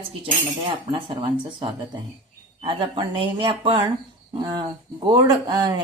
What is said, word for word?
किचनमध्ये आपणा सर्वांचं स्वागत आहे। आज आपण नेहमी आपण गोड